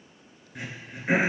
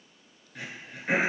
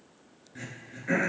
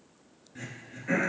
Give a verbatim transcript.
(no speech)